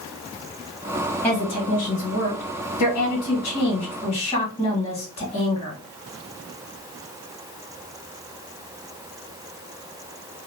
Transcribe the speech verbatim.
As the technicians worked, their attitude changed from shock numbness to anger.